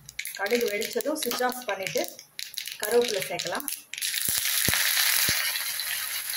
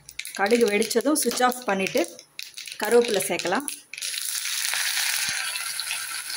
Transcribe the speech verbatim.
கடுகு வெடிச்சதும் ஸ்விட்ச் ஆஃப் பண்ணிவிட்டு கருவேப்பிலை சேர்க்கலாம்.